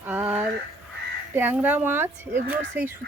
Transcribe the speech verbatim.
আর ট্যাংরা মাছ এগুলো সেই